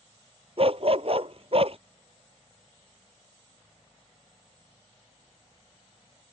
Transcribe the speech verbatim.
(no speech)